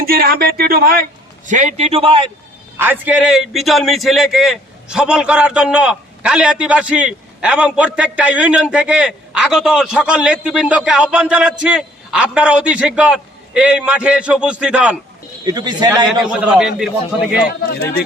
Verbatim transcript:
আহমেদ টিটু ভাই, সেই টিটু ভাই আজকের এই বিজল মিছিলকে সফল করার জন্য কালিহাতীবাসী এবং প্রত্যেকটা ইউনিয়ন থেকে আগত সকল নেতৃবৃন্দকে আহ্বান জানাচ্ছি, আপনারা অতি শীঘ্র এই মাঠে এসে উপস্থিত হন।